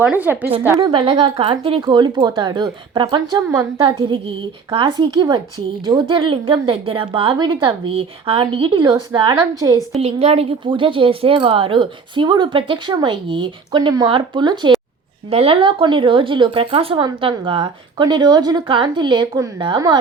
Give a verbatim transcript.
అని చెప్పిస్తాడు. చంద్రుడు మెల్లగా కాంతిని కోల్పోతాడు. ప్రపంచం అంతా తిరిగి కాశీకి వచ్చి జ్యోతిర్లింగం దగ్గర బావిని తవ్వి ఆ నీటిలో స్నానం చేసి లింగానికి పూజ చేసేవారు. శివుడు ప్రత్యక్షమయ్యి కొన్ని మార్పులు చే నెలలో కొన్ని రోజులు ప్రకాశవంతంగా, కొన్ని రోజులు కాంతి లేకుండా మారు